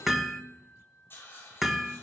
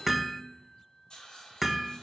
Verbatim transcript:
(no speech)